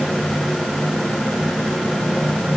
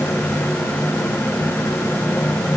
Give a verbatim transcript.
(no speech)